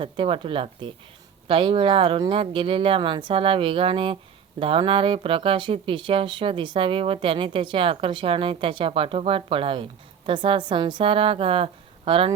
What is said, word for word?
सत्य वाटू लागते. काही वेळा अरण्यात गेलेल्या माणसाला वेगाने धावणारे प्रकाशित पिशाच दिसावे व त्याने त्याच्या आकर्षणाने त्याच्या पाठोपाठ पळावे. तसा संसारा अरण्य